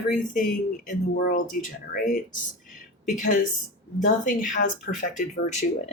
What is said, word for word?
everything in the world degenerates because nothing has perfected virtue in